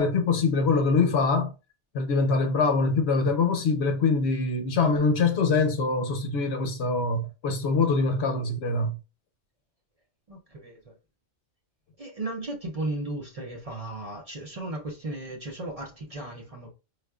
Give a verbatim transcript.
il più possibile quello che lui fa per diventare bravo nel più breve tempo possibile e quindi, diciamo, in un certo senso sostituire questo, questo vuoto di mercato che si creerà. Ho capito. E non c'è tipo un'industria che fa, c'è solo una questione, c'è solo artigiani fanno